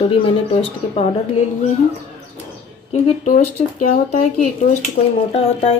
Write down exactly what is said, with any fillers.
कटोरी मैंने टोस्ट के पाउडर ले लिए हैं, क्योंकि टोस्ट क्या होता है कि टोस्ट कोई मोटा होता है